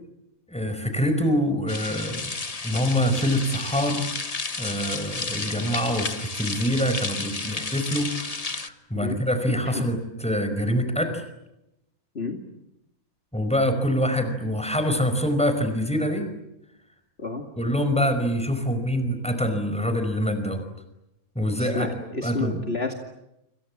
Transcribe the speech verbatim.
آه، فكرته آه، إن هما شلة صحاب آه، اتجمعوا في جزيرة كانوا بيحتفلوا، وبعد مم. كده في حصلت آه، جريمة قتل. مم. وبقى كل واحد وحبسوا نفسهم بقى في الجزيرة دي، اه. كلهم بقى بيشوفوا مين قتل الراجل اللي مات دوت، وازاي اسمه قتل اسمه قتل. جلاس